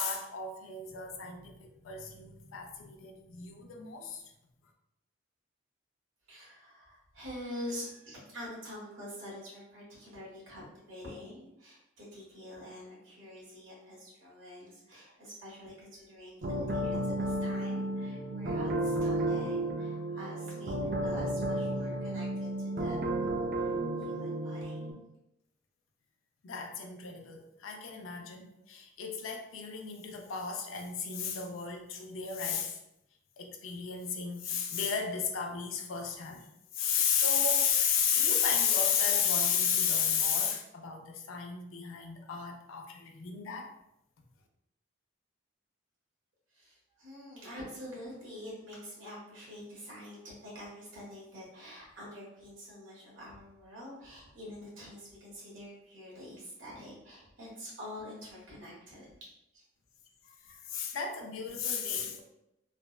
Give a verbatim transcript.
part of his uh, scientific pursuit fascinated you the most? His anatomical studies were particularly captivating. The detail and accuracy of his drawings, especially considering the limitations of his time, were astounding. As made me feel as much more connected to the human body. That's incredible. I can imagine. It's like peering into the past and seeing the world through their eyes, experiencing their discoveries firsthand. So, do you find yourself wanting to learn more about the science behind art after reading that? Hmm, absolutely. It makes me appreciate the scientific understanding that underpins so much of our world, even the things we consider purely aesthetic. It's all interconnected. That's a beautiful way to put it.